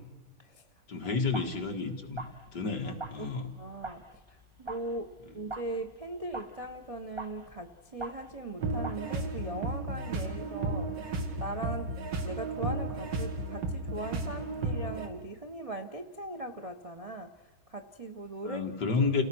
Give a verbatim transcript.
좀 회의적인 시각이 좀 드네. 어. 아, 뭐 이제 팬들 입장에서는 같이 하진 못하는데 그 영화관 내에서 나랑 내가 좋아하는 가수 같이 좋아하는 사람들이랑 우리 흔히 말하는 떼짱이라 그러잖아. 같이 뭐 노래 어, 그런 게